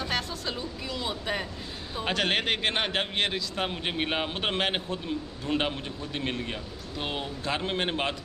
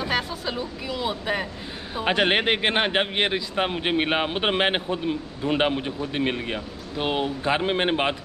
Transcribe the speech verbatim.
ऐसा सलूक क्यों होता है। तो अच्छा ले दे के ना, जब ये रिश्ता मुझे मिला, मतलब मैंने खुद ढूंढा, मुझे खुद ही मिल गया। तो घर में मैंने बात